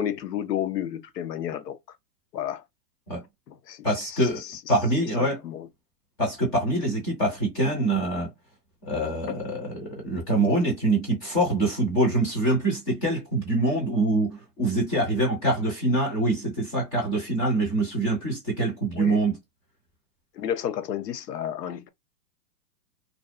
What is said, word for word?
on est toujours dos au mur de toutes les manières, donc voilà. Ouais. Parce que parmi, ouais, parce que parmi les équipes africaines, euh, euh, le Cameroun est une équipe forte de football. Je me souviens plus, c'était quelle Coupe du Monde où, où vous étiez arrivé en quart de finale? Oui, c'était ça, quart de finale, mais je me souviens plus, c'était quelle Coupe oui. du Monde? mille neuf cent quatre-vingt-dix en